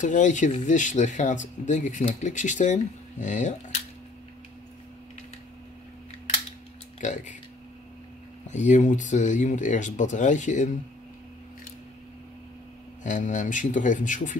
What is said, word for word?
batterijtje wisselen gaat denk ik via een kliksysteem. Ja. Kijk. Hier moet, hier moet ergens het batterijtje in. En uh, misschien toch even een schroefje